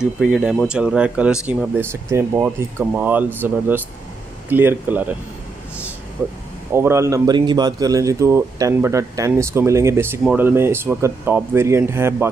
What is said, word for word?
YouTube पे ये demo चल रहा है। कलर स्कीम आप देख सकते हैं, बहुत ही कमाल ज़बरदस्त क्लियर कलर है। और ओवरऑल नंबरिंग की बात कर लें जी तो टेन बटा टेन इसको मिलेंगे बेसिक मॉडल में। इस वक्त टॉप वेरिएंट है।